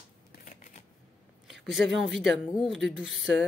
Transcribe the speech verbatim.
Vous avez envie d'amour, de douceur.